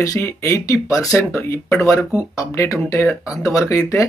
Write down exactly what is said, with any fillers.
eighty percent ఇప్పటి వరకు update ఉంటే అంతవరకు అయితే